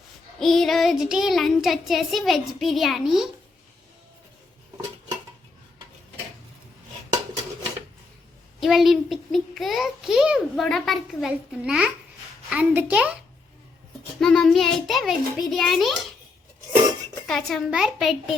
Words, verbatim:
ఈరోజుటి lunch వచ్చేసి veg biryani. ఇవాళ నేను పిక్నిక్కి బోడాపార్క్కి వెళ్తున్నా, అందుకే మా మమ్మీ అయితే వెజ్ బిర్యానీ కచంబర్ పెట్టి